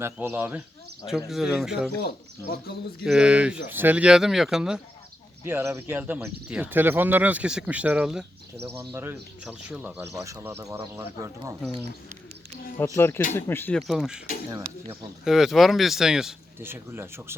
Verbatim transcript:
Hizmet bol abi. Çok Aynen. güzel olmuş abi. Bakkalımız ee, Sel geldi mi yakında? Bir ara bir geldi ama gitti ya. E, telefonlarınız kesikmişti herhalde. Telefonları çalışıyorlar galiba. Aşağılarda arabaları gördüm ama. Hmm. Hatlar kesikmişti, yapılmış. Evet, yapıldı. Evet, var mı bir isteğiniz? Teşekkürler, çok sağ olun.